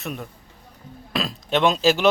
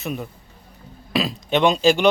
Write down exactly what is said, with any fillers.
সুন্দর এবং এগুলো